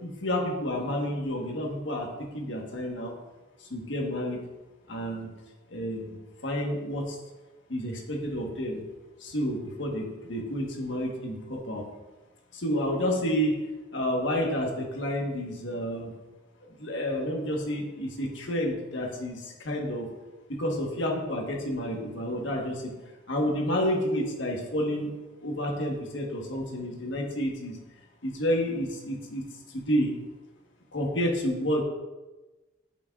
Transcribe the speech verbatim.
If you have people are marrying young, a lot of people are taking their time now to get married and uh, find what is expected of them. So before they, they go into marriage in proper. So I'll just say uh, why it has declined is uh, uh, let me just say it's a trend that is kind of because of young people are getting married overall. That's just it. And with the marriage rate that is falling over ten percent or something in the nineteen eighties, it's very it's it's, it's today compared to what